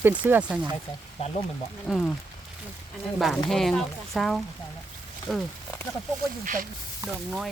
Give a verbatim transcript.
เป็นเสื้อซะหยังการล่มมันบ่อืมบานแห้งเศร้าเออแล้วก็พวกว่าอยู่ใส่ดอกน้อย